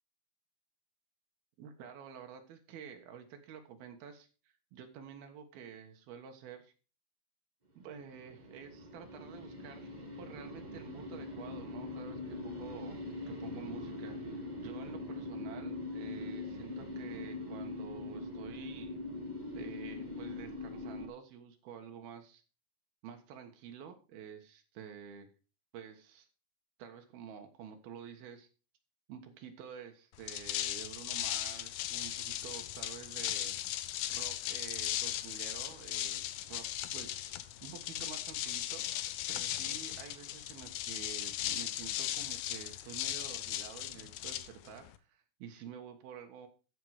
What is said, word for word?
Claro, la verdad es que ahorita que lo comentas, yo también algo que suelo hacer eh, es tratar de buscar pues realmente el mood adecuado, ¿no? Cada vez que pongo que pongo música. Yo en lo personal eh, siento que cuando estoy eh, pues descansando, si busco algo más más tranquilo, este, pues tal vez como como tú lo dices, un poquito este de Bruno Mars, un poquito tal vez de rock eh, dos milero, eh, rock pues un poquito más tranquilito, pero sí hay veces en las que me siento como que estoy medio dormilado y necesito despertar y sí me voy por algo